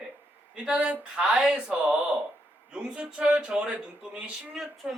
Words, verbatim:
일단은 가에서 용수철 저울의 눈금이 십육 톤